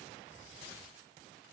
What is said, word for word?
(no speech)